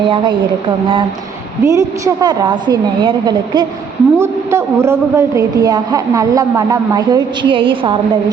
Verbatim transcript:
இருக்குங்க. விருச்சிக ராசி நேயர்களுக்கு மூத்த உறவுகள் ரீதியாக நல்ல மன மகிழ்ச்சியை சார்ந்த